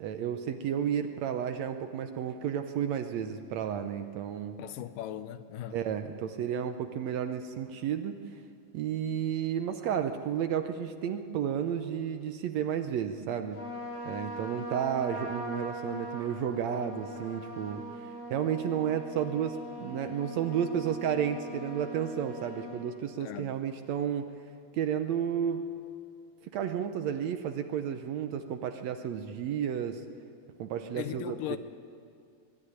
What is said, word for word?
É, eu sei que eu ir para lá já é um pouco mais comum, porque eu já fui mais vezes para lá, né? Então, Para São Paulo, né? Aham. é, então seria um pouquinho melhor nesse sentido. E, mas, cara, tipo, o legal é que a gente tem planos de, de se ver mais vezes, sabe? É, então não tá jo- um relacionamento meio jogado, assim, tipo, realmente não é só duas, né, não são duas pessoas carentes querendo atenção, sabe? Tipo, é duas pessoas que É. realmente estão querendo ficar juntas ali, fazer coisas juntas, compartilhar seus dias, compartilhar Tem que ter seus um plano.